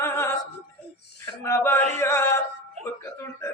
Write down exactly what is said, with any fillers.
నా భార్య ఒక్కతుంటారు